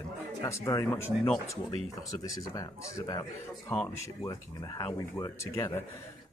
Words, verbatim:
That's very much not what the ethos of this is about. This is about partnership working and how we work together